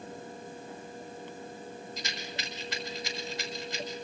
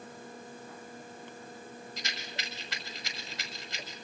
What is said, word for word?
(no speech)